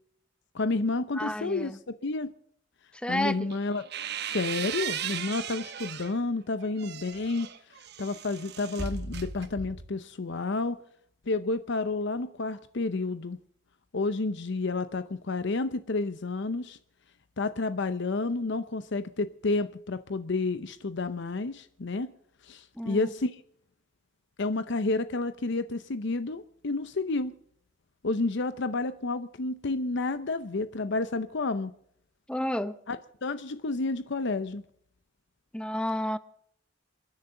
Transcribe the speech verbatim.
Com a minha irmã Ai, aconteceu é. isso, sabia? A minha Sério? irmã, ela. Sério? Minha irmã, ela estava estudando, estava indo bem, estava fazendo, tava lá no departamento pessoal, pegou e parou lá no quarto período. Hoje em dia, ela está com quarenta e três anos, está trabalhando, não consegue ter tempo para poder estudar mais, né? E Hum, assim, é uma carreira que ela queria ter seguido e não seguiu. Hoje em dia, ela trabalha com algo que não tem nada a ver. Trabalha, sabe como? oh, Ajudante de cozinha de colégio. não.